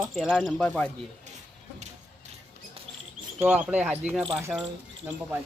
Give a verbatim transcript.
પહેલા નંબર પાડી દઈએ તો આપણે હાર્દિકના પાછળ નંબર પાડી